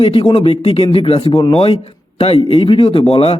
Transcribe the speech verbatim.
এটি কোনো ব্যক্তিকেন্দ্রিক রাশিফল নয়, তাই এই ভিডিওতে বলা